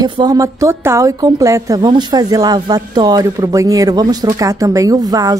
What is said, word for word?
Reforma total e completa. Vamos fazer lavatório pro banheiro, vamos trocar também o vaso.